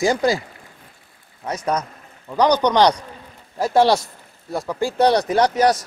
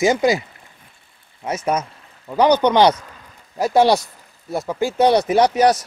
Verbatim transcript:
Siempre. Ahí está. Nos vamos por más. Ahí están las, las papitas, las tilapias.